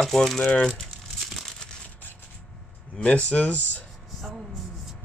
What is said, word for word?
One there misses. Oh.